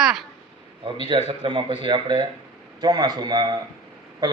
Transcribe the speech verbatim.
હવે બીજા સત્રમાં પછી આપણે ચોમાસુમાં